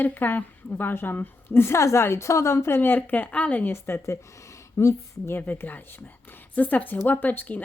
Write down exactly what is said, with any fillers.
Uważam za zaliczoną premierkę, ale niestety nic nie wygraliśmy. Zostawcie łapeczki.